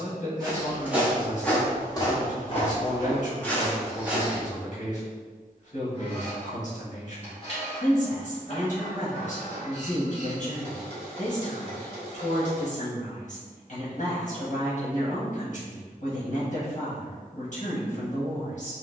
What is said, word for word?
But that's not really exercise, is it? It's not a small range with uh, four whiskies on the case, filled with consternation. Princess and her brothers resumed their journey, this time towards the sunrise, and at last arrived in their own country, where they met their father, returning from the wars.